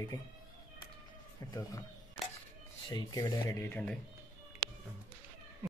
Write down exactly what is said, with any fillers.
Shake ഇവിടെ ready ആയിട്ടുണ്ട്.